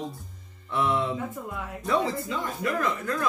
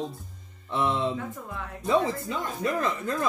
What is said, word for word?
Um, That's a lie. No, Everything it's not. No, no, no, no, no.